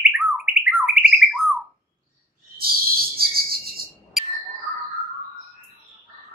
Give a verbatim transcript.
(no speech)